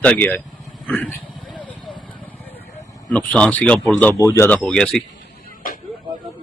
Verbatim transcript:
ਦਿੱਤਾ ਗਿਆ ਹੈ। ਨੁਕਸਾਨ ਸੀਗਾ ਪੁਲ ਦਾ, ਬਹੁਤ ਜ਼ਿਆਦਾ ਹੋ ਗਿਆ ਸੀ।